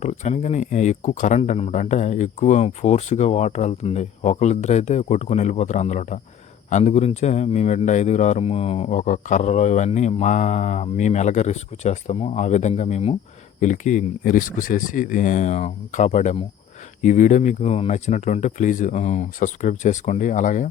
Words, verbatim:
కానీ కానీ ఎక్కువ కరెంట్ అనమాట, అంటే ఎక్కువ ఫోర్స్గా వాటర్ వెళ్తుంది. ఒకళ్ళిద్దరు అయితే కొట్టుకొని వెళ్ళిపోతారు అందులోట. అందు గురించే మేము ఏంటంటే ఐదుగురు ఆరుము ఒక కర్ర ఇవన్నీ మా మేము ఎలాగ రిస్క్ చేస్తామో ఆ విధంగా మేము వీళ్ళకి రిస్క్ చేసి కాపాడాము. ఈ వీడియో మీకు నచ్చినట్లుంటే ప్లీజ్ సబ్స్క్రైబ్ చేసుకోండి. అలాగే